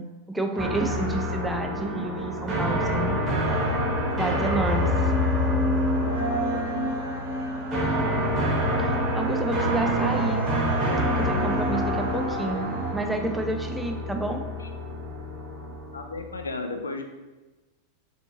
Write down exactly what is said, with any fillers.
o que eu conheço de cidade, Rio e São Paulo, são cidades enormes. Augusto, eu vou precisar sair, eu tenho compromisso daqui a pouquinho, mas aí depois eu te ligo, tá bom?